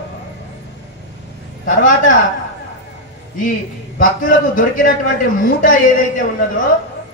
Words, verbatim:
తర్వాత ఈ భక్తులకు దొరికినటువంటి మూట ఏదైతే ఉన్నదో